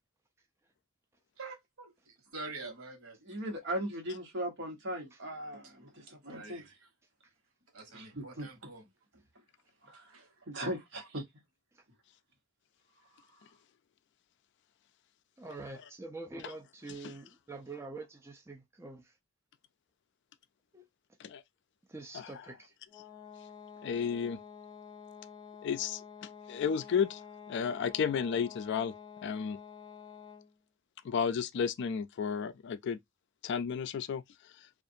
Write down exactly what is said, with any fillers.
Sorry about that. Even Andrew didn't show up on time. Ah, I'm disappointed. Sorry. That's an important call. All right. So moving on to Labula, what did you think of this topic? Uh, it's it was good. Uh, I came in late as well. Um. But I was just listening for a good ten minutes or so.